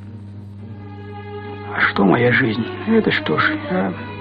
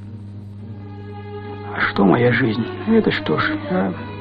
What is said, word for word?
А что моя жизнь? Это что ж, я